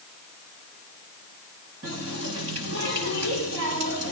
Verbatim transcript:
(no speech)